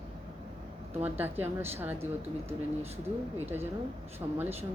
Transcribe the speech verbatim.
তোমার ডাকে আমরা সাড়া দিব, তুমি তুলে নিয়ে, শুধু এটা যেন সম্মানের সঙ্গে